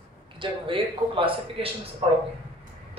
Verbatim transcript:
जब वेद को क्लासिफिकेशन से पढ़ोगे